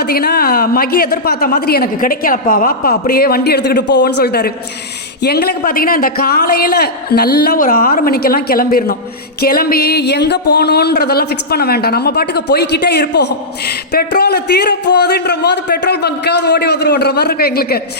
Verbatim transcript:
பார்த்தீங்கன்னா மகி எதிர்பார்த்த மாதிரி எனக்கு கிடைக்கலப்பா, வாப்பா அப்படியே வண்டி எடுத்துக்கிட்டு போவோன்னு சொல்லிட்டாரு. எங்களுக்கு பார்த்தீங்கன்னா இந்த காலையில் நல்லா ஒரு ஆறு மணிக்கெல்லாம் கிளம்பிடணும். கிளம்பி எங்கே போகணுன்றதெல்லாம் ஃபிக்ஸ் பண்ண வேண்டாம், நம்ம பாட்டுக்கு போய்கிட்டே இருப்போம். பெட்ரோலை தீரப்போகுதுன்ற போது பெட்ரோல் பங்காவது ஓடி வந்துடுவோன்ற மாதிரி இருக்கும் எங்களுக்கு.